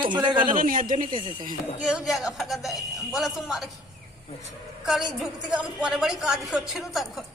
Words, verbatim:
চলে গেল নেওয়ার জন্যই এসেছে। কেউ জায়গা ফাঁকা দেয় বলে তোমার কারণ যুগ থেকে আমি পরের বাড়ি কাজ করছিল তখন